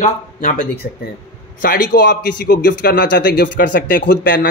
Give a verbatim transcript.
यहाँ पे देख सकते हैं। साड़ी को आप किसी को गिफ्ट करना चाहते हैं गिफ्ट कर सकते हैं, खुद पहनना